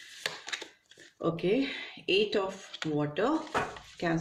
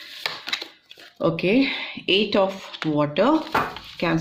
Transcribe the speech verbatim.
Okay, eight of water.